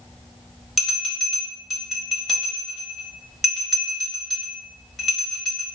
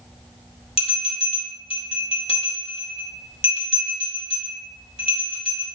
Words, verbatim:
(no speech)